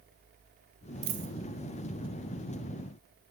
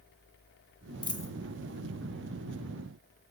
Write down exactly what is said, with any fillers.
(no speech)